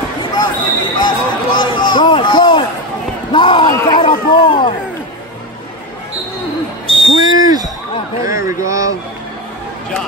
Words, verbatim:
Cut, cut! Nice, atta boy! Squeeze! There we go.